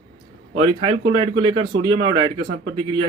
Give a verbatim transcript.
और ethyl chloride को लेकर सोडियम आयोडाइड के साथ प्रतिक्रिया